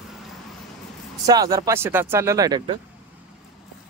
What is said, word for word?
सहा हजार पाचशे तास चाललेला आहे ट्रॅक्टर.